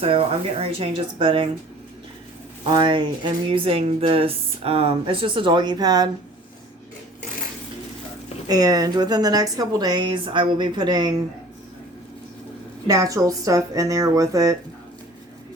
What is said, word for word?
So I'm getting ready to change its bedding. I am using this, um, it's just a doggy pad. And within the next couple days, I will be putting natural stuff in there with it.